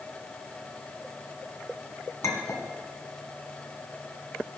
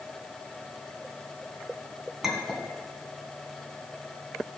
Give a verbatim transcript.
(no speech)